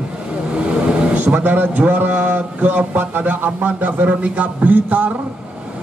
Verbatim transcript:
Sementara juara keempat ada Amanda Veronica Blitar